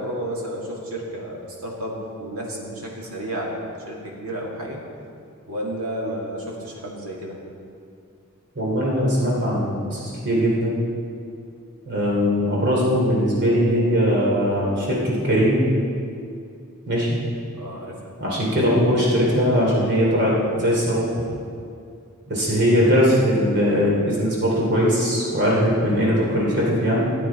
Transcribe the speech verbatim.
هو مثلا لو شفت شركه ستارت اب ونفس بشكل سريع شركه كبيره او حاجه، ولا ما شفتش حد زي كده؟ والله أنا سمعت عن قصص كتير جدا. أم، أبرزهم بالنسبة لي هي شركة كريم. ماشي. اه، عارفها. عشان كده أمور اشتريتها عشان هي طلعت زي الصاروخ. بس هي درست ال- البيزنس برضه كويس، وعرفت من أين تؤكل الكتف يعني.